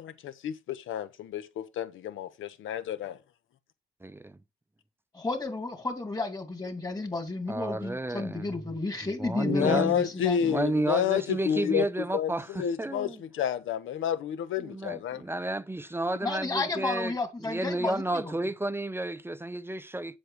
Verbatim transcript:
من کثیف بشم چون بهش گفتم دیگه مافیاش ندارم. خود روح خود روحی اگه یاکوزایی می‌کردین بازی رو می‌بردین. آره. چون دیگه روح روحی خیلی دیر به من رسید. ما نیاز داشتیم یکی بیاد به ما پا اجماعش می‌کردم. من روحی رو ول می‌کردم. نه من پیشنهاد من بود که یه یا ناتویی کنیم یا یکی مثلا یه جای شای